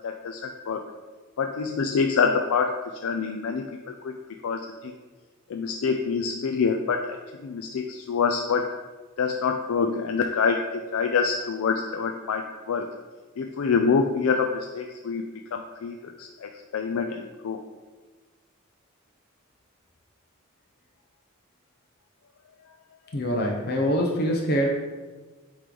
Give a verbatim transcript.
that doesn't work. But these mistakes are the part of the journey. Many people quit because they think a mistake means failure, but actually mistakes show us what does not work and the guide they guide us towards what might work. If we remove fear of mistakes, we become free to ex- experiment and grow. You're right. I always feel scared